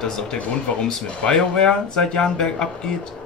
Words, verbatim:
Das ist auch der Grund, warum es mit BioWare seit Jahren bergab geht.